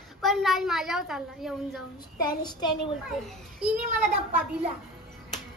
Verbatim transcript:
पण राज माझ्यावर चालला येऊन जाऊन. त्याने त्याने बोलते हिने मला धप्पा दिला.